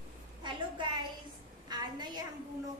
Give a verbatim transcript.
hello guys, आज ना ये हम दोनों